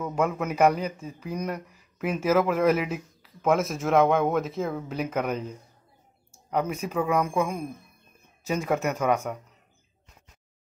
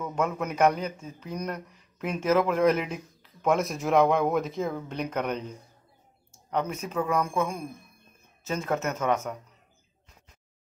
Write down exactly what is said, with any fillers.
Bulb को निकालनी है। पिन पिन तेरह पर जो एलईडी पहले से जुड़ा हुआ है वो देखिए ब्लिंक कर रही है। अब इसी प्रोग्राम को हम चेंज करते हैं थोड़ा सा।